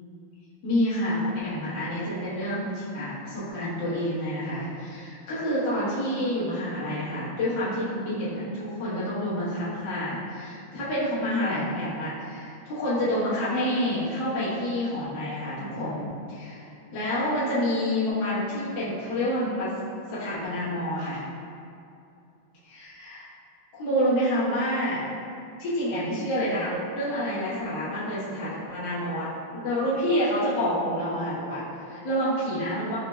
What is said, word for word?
มีค่ะ อย่างอันเนี้ยจะเป็นเรื่อง ช อ่า ประสบการณ์ตัวเองเลยอะค่ะ ก็คือตอนที่อยู่มหาลัยอะค่ะ ด้วยความที่นักเรียนน่ะทุกคนก็ต้องโดนบังคับค่ะ ถ้าเป็น ท มหาลัยของแอมอะ ทุกคนจะโดนบังคับให้เข้าไปที่หอในค่ะทุกคน แล้วมันจะมีโรงบาลที่เป็น เขาเรียกว่าบัส สถาปนามออะค่ะ คุณโบรู้ไหมคะว่า ที่จริงแอมไม่เชื่อเลยนะคะ เรื่องอะไรไร้สาระมากเลย สถาปนามออะ แล้วรุ่นพี่อะเขาจะบอกพวกเราอะค่ะ บอกว่า "ระวังผีนะ ระวัง"